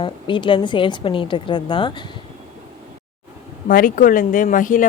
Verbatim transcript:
வீட்டிலேருந்து சேல்ஸ் பண்ணிகிட்டு இருக்கிறது தான். மறிக்கொழுந்து, மகிழ